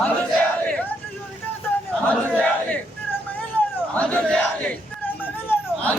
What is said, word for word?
అమలు చేయాలి అమలు చేయాలి అమలు చేయాలి